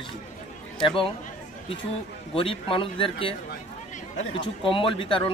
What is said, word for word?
এবং কিছু গরিব মানুষদেরকে কিছু কম্বল বিতরণ